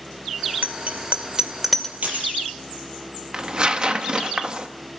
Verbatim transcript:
(no speech)